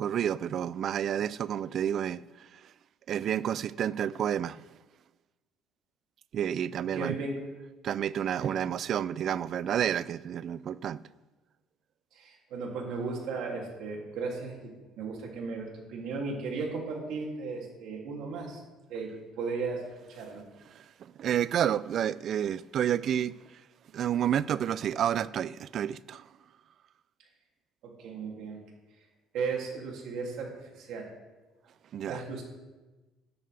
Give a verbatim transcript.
corrido, pero más allá de eso, como te digo, es, es bien consistente el poema. Y, y también bueno, transmite una, una emoción, digamos, verdadera, que es lo importante. Bueno, pues me gusta, este, gracias, me gusta que me des tu opinión y quería compartirte este, uno más, eh, podrías escucharlo. Eh, claro, eh, estoy aquí en un momento, pero sí, ahora estoy, estoy listo. Ok, muy bien. Es lucidez artificial. Ya.